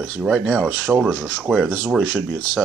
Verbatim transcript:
See, right now his shoulders are square. This is where he should be at seven.